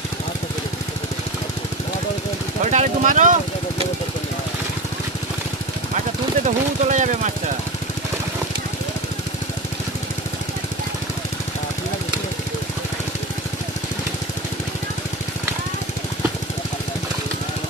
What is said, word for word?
ফলটা একটু মারো। মাছটা তুলতে তো হু চলে যাবে মাছটা।